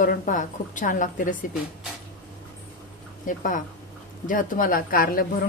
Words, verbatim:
करून पहा, खूप छान लागते रेसिपी। हे पहा, जेव्हा तुम्हाला कारलं भरून